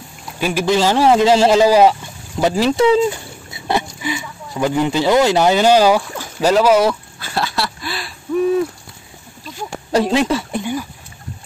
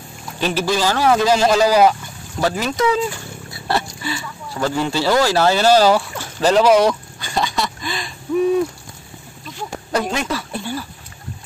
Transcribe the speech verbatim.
Hindi po yung ano, ginawa mong alawa. Badminton. Sa badminton. Oh, inahay na naman, oh. Dalawa, oh. Ay, nay pa. Ay, nana.